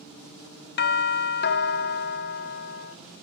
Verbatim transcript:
(no speech)